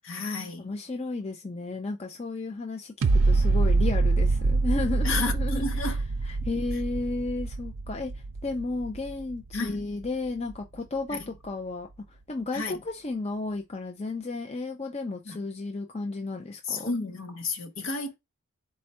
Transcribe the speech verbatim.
はい。面白いですね。なんかそういう話聞くとすごいリアルです。へえ、そうか。え、でも現はい。地でなんか言葉とはい。かは、あ、でも外はい。国人が多いから全然英語でも通じる感じなんですか？そうなんですよ。意外